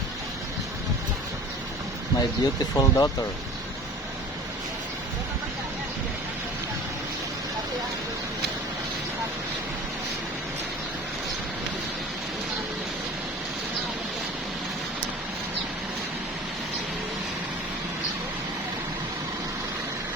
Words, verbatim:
My beautiful daughter.